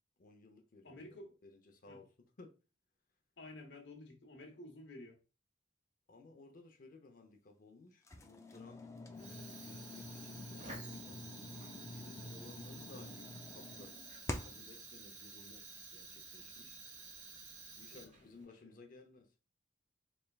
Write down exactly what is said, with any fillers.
on yıllık veriyor. Amerika verince sağ olsun. Aynen, ben de onu diyecektim. Amerika uzun veriyor. Ama orada da şöyle bir handikap olmuş. Trump İnşallah bizim başımıza gelmez.